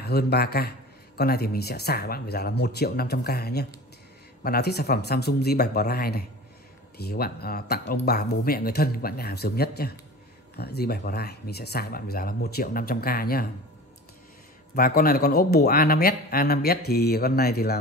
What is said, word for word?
hơn ba k. Con này thì mình sẽ xả bạn với giá là một triệu năm trăm k nhé. Bạn nào thích sản phẩm Samsung Z bảy Prime này thì các bạn uh, tặng ông bà bố mẹ người thân các bạn làm sớm nhất nhé. Z bảy Prime mình sẽ xả bạn với giá là một triệu năm trăm k nhé. Và con này là con Oppo A năm s. A năm s thì con này thì là